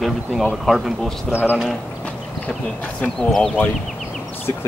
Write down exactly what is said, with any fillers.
Everything, all the carbon bullshit that I had on there. Kept it simple, all white, six